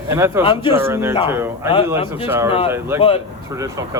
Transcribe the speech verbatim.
And I throw I'm some sour in there not, too. I do like I'm some sours. Not, I like the traditional